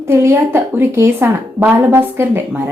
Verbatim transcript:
തെളിയാത്ത ഒരു കേസാണ് ബാലഭാസ്കറിന്റെ മരണം.